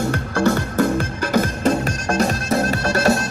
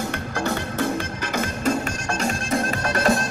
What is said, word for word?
(no speech)